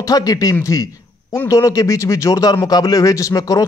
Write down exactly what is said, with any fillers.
की टीम थी, उन दोनों के बीच भी जोरदार मुकाबले हुए जिसमें करों